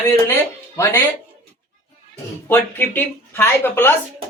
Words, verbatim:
वीरुने भने point fifty five plus